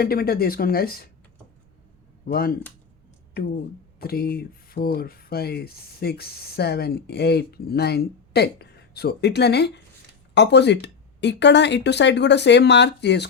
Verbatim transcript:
Centimetre తీసుకోండి guys. One two three four five six seven eight nine ten. So ఇట్లనే opposite ఇక్కడ ఇటు side కూడా సేమ్ మార్క్ చేసుకో.